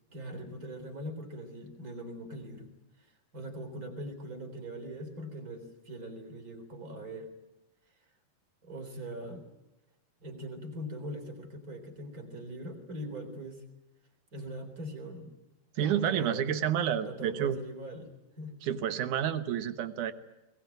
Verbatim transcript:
que Harry Potter es re mala porque no es, no es lo mismo que el libro. O sea, como que una película no tiene validez porque no es fiel al libro. Y digo como, a ver, o sea, entiendo tu punto de molestia porque puede que te encante el libro, pero igual pues es una adaptación. Sí, O total, y no hace sea, que sea mala. no De todo puede ser hecho, igual. si fuese mala no tuviese tanta...